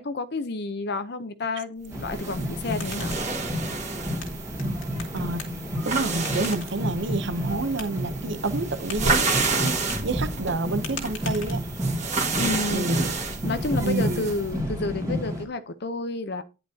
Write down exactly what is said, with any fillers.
không có cái gì vào không, người ta loại thực phẩm hủy xe như thế nào? Ờ, đúng rồi, để mình phải làm cái gì hầm hố lên, làm cái gì ấn tượng với với hát giê bên phía công ty á. Nói chung là bây giờ từ từ giờ đến bây giờ kế hoạch của tôi là